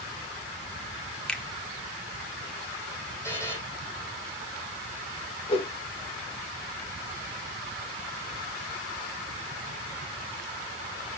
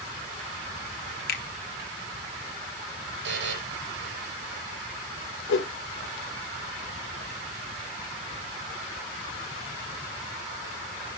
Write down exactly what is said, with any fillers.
(no speech)